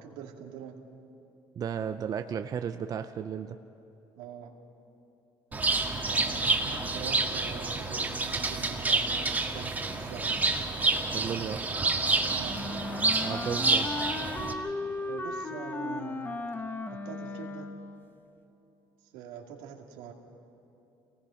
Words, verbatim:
ده اسكندراني. ده ده الاكل الحرش بتاع اخر الليل ده. اه الليل ده عباس ده. بص انا قطعت الكبده، بس قطعت حتت صغيره.